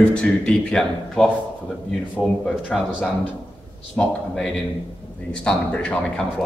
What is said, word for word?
Moved to D P M cloth for the uniform, both trousers and smock are made in the standard British Army camouflage.